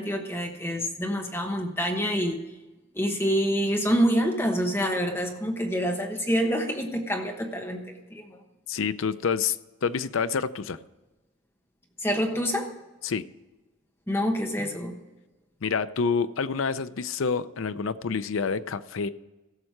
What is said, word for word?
Antioquia, de que es demasiada montaña y, y sí son muy altas, o sea, de verdad es como que llegas al cielo y te cambia totalmente el clima. Sí, tú, tú has, tú has visitado el Cerro Tusa. ¿Cerro Tusa? Sí. No, ¿qué es eso? Mira, ¿tú alguna vez has visto en alguna publicidad de café